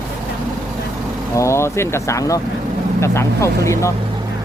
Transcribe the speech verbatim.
อ๋อเส้นกระสังเนาะกระสังเข้าสุรินทร์เนาะ